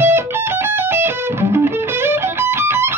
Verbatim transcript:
(no speech)